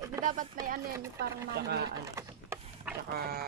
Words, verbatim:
Dapat may ano yan, parang mamit. Tsaka, ano, tsaka